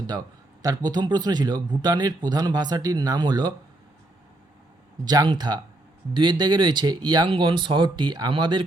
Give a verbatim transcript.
দাও। তার প্রথম প্রশ্ন ছিল ভুটানের প্রধান ভাষাটির নাম হলো জাংথা। দুইয়ের দাগে রয়েছে ইয়াঙ্গন শহরটি আমাদের